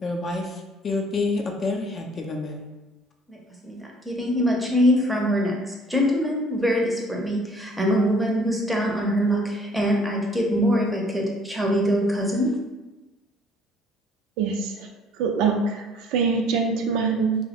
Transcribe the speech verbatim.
Your wife will be a very happy woman. 네, 맞습니다. Giving him a chain from her neck. Gentlemen, wear this for me. I'm a woman who's down on her luck, and I'd give more if I could. Shall we go, cousin? Yes. Good luck, fair gentleman.